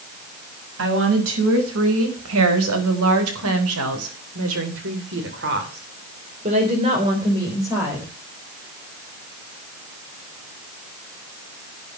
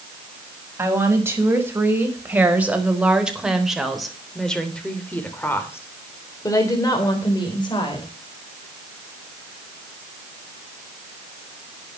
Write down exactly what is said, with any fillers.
I wanted two or three pairs of the large clam shells, measuring three feet across, but I did not want the meat inside.